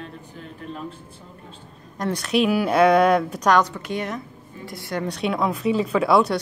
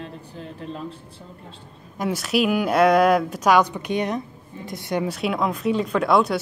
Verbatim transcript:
Dat uh, er langs zit zo lastig. En misschien uh, betaald parkeren. Het is uh, misschien onvriendelijk voor de auto's.